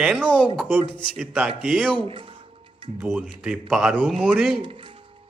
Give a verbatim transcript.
কেন ঘটছে তা কেউ বলতে পারো মোরে?